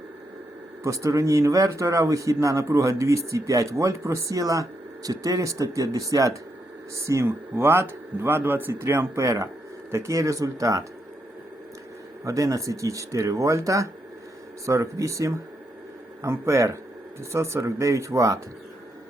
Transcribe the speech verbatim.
По стороні інвертора вихідна напруга двісті п'ять вольт просіла, чотириста п'ятдесят сім ватт, два двадцять три ампера. Такий результат. одинадцять цілих чотири вольта, сорок вісім ампер, п'ятсот сорок дев'ять ватт.